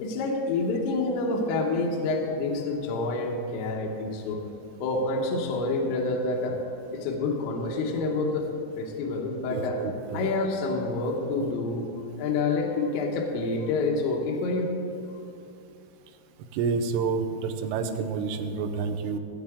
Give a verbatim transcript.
It's like everything in our families that brings the joy and care, I think so. Oh, I'm so sorry, brother, that uh, it's a good conversation about the festival, but uh, I have some work to do, and uh, let me catch up later. It's okay for you? Okay, so that's a nice conversation, bro. Thank you.